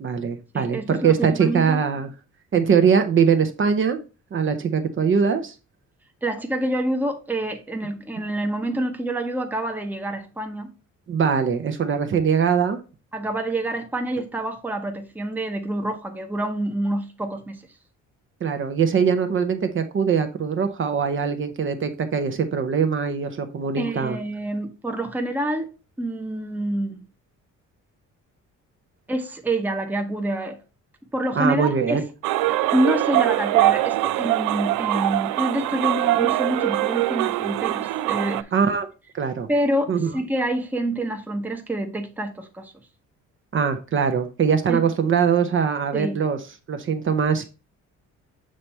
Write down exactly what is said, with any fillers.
Vale, Sí, vale, eso es porque lo que esta cuenta. chica, en teoría, vive en España, a la chica que tú ayudas. La chica que yo ayudo, eh, en el, en el momento en el que yo la ayudo, acaba de llegar a España. Vale, es una recién llegada. Acaba de llegar a España y está bajo la protección de, de Cruz Roja, que dura un- unos pocos meses. Claro, y es ella normalmente que acude a Cruz Roja o hay alguien que detecta que hay ese problema y os lo comunica. Eh, por lo general, mmm, es ella la que acude a... Por lo Ah, muy general, es, bien. no es ella la que acude. Es, en, en, de esto yo no, no sé mucho porque yo estoy en las fronteras. Eh, Ah, claro. pero sé Ujú. que hay gente en las fronteras que detecta estos casos. Ah, claro, que ya están En- acostumbrados a, a ver sí, los, los síntomas